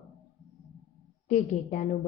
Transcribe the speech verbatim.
કે ઘેટાનું